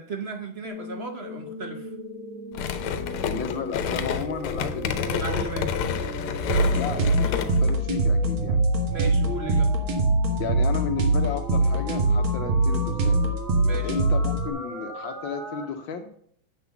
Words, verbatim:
رتبنا احنا الاثنين هيبقى زي بعض ولا يبقى مختلف؟ بالنسبة للأفلام عموما ولا عادل إمام؟ عادل إمام. لا مختلف سيكا أكيد يعني. ماشي قول لي كده. يعني أنا بالنسبة لي أفضل حاجة حتى لا يطير الدخان. ماشي. أنت ممكن حتى لا يطير الدخان